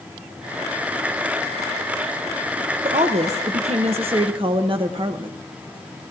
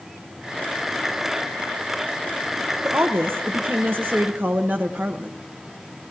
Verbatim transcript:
For all this, it became necessary to call another parliament.